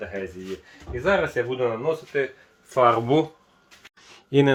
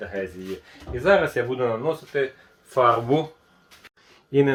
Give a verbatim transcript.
адгезії. І зараз я буду наносити фарбу. І не